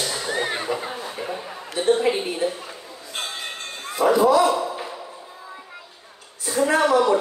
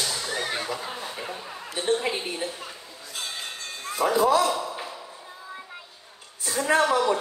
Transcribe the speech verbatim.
จะนึกให้ดีๆนะสอนทองชนะมาหมด